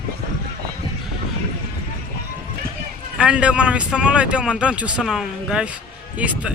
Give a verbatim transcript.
And మనం ఇస్తమాలో అయితే మంత్రం చూస్తున్నాం గైస్. ఈ